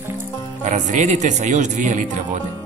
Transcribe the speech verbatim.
Razrijedite sa još dvije litre vode.